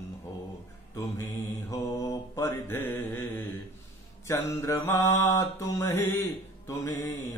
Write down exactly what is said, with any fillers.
हो तुम्ही हो परिधे, चंद्रमा तुम ही तुम्ही